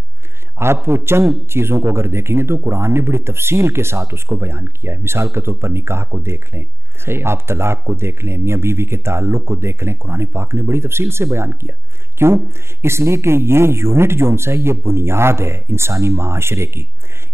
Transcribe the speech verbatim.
आप चंद चीज़ों को अगर देखेंगे तो कुरान ने बड़ी तफसील के साथ उसको बयान किया है। मिसाल के तौर पर निकाह को देख लें, आप तलाक को देख लें, मियाँ बीवी के ताल्लुक को देख लें, कुरान पाक ने बड़ी तफसील से बयान किया। क्यों? इसलिए कि ये यूनिट जो है ये बुनियाद है इंसानी माशरे की।